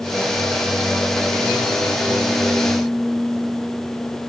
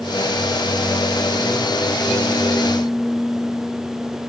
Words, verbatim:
(no speech)